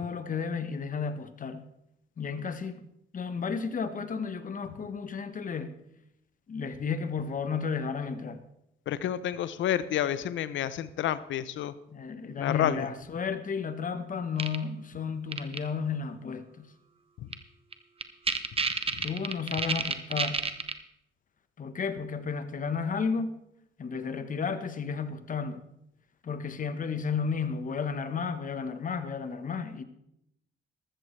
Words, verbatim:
todo lo que debe y deja de apostar. Ya en casi, en varios sitios de apuestas donde yo conozco mucha gente le, les dije que por favor no te dejaran entrar. Pero es que no tengo suerte y a veces me, me hacen trampa y eso Eh, me da Daniel, la rabia. suerte y la trampa no son tus aliados en las apuestas. Tú no sabes apostar. ¿Por qué? Porque apenas te ganas algo, en vez de retirarte, sigues apostando. Porque siempre dices lo mismo, voy a ganar más, voy a ganar más, voy a ganar más. Y